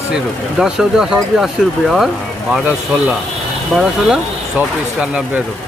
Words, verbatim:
अस्सी रुपये। दस सौ दो सौ भी अस्सी रुपये। और बारह सोलह बारह सोलह सौ पीस का नब्बे रुपये।